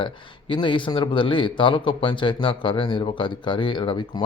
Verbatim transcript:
ಇನ್ನು ಈ ಸಂದರ್ಭದಲ್ಲಿ ತಾಲೂಕು ಪಂಚಾಯತ್ನ ಕಾರ್ಯನಿರ್ವಾಹಕ ಅಧಿಕಾರಿ ರವಿಕುಮಾರ್